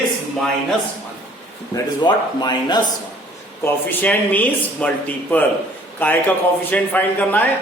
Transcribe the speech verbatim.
is minus one. That is what? Minus one. Coefficient means multiple. काय का coefficient find करना है?